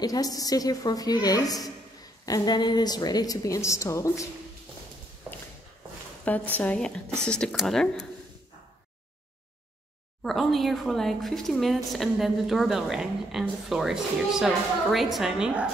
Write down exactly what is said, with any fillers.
It has to sit here for a few days and then it is ready to be installed. But uh, yeah, this is the cutter. We're only here for like fifteen minutes and then the doorbell rang and the floor is here, so great timing.